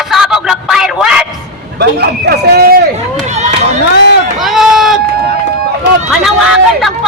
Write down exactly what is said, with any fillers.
Sabog ng fireworks! Bangag kasi! Bangag! Bangag! Manawagan ng